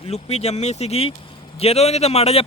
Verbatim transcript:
ਲੁੱਪੀ ਜੰਮੀ ਸੀਗੀ, ਜਦੋਂ ਇਹਨੇ ਤਾਂ ਮਾੜਾ ਜਿਹਾ